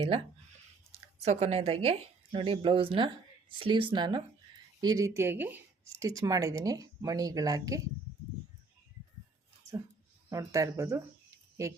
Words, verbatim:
ಇಲ್ಲ. ಸೊ ಕೊನೆಯದಾಗಿ ನೋಡಿ ಬ್ಲೌಸ್ನ ಸ್ಲೀವ್ಸ್ ನಾನು ಈ ರೀತಿಯಾಗಿ ಸ್ಟಿಚ್ ಮಾಡಿದ್ದೀನಿ ಮಣಿಗಳಾಕಿ. ಸೊ ನೋಡ್ತಾ ಇರ್ಬೋದು ಹೇಗೆ